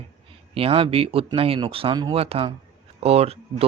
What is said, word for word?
यहाँ भी उतना ही नुकसान हुआ था और